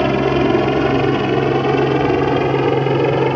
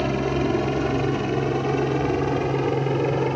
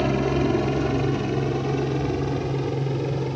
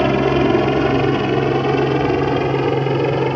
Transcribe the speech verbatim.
(no speech)